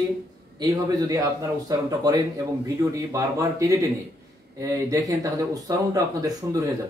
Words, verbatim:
এইভাবে যদি আপনারা উচ্চারণটা করেন এবং ভিডিওটি বারবার টেনে টেনে দেখেন তাহলে উচ্চারণটা আপনাদের সুন্দর হয়ে যাবে।